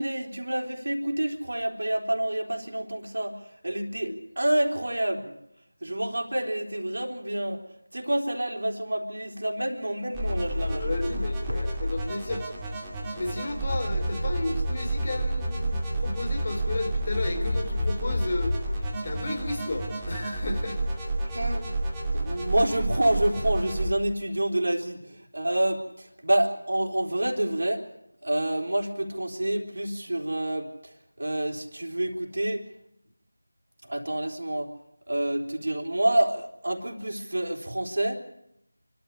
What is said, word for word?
Tu me l'avais fait écouter, je crois, il n'y a, y a, pas long- y a pas si longtemps que ça. Elle était incroyable. Je me rappelle, elle était vraiment bien. Tu sais quoi, celle-là, elle va sur ma playlist là maintenant, maintenant. là. Euh, là, c'est c'est dans plaisir. Mais sinon, toi, euh, t'as pas une petite musique à nous proposer parce que là, tout à l'heure, avec le mot qui propose, euh, t'es un peu égoïste, quoi. Moi, je prends, je prends, je suis un étudiant de la vie. Euh, bah, en, en vrai de vrai, euh, moi, je peux te conseiller plus sur, euh, euh, si tu veux écouter, attends, laisse-moi euh, te dire, moi, un peu plus f- français,